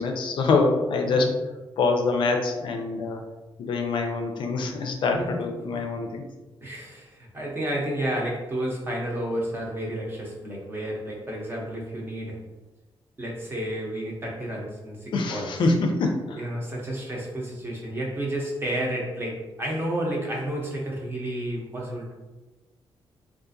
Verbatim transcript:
maths. So I just pause the maths and uh, doing my own things, started doing my own things. I think I think yeah, like those final overs are very like stressful. Like where like for example, if you need, let's say we need thirty runs in six balls, you know, such a stressful situation. Yet we just stare at, like, I know, like I know it's like a really impossible